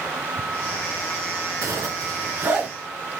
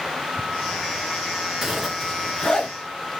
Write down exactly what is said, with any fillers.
Hey!